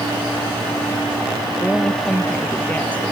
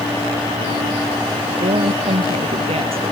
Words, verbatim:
The only thing that we could dance